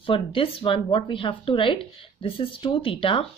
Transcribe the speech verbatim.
For this one, what we have to write, this is two theta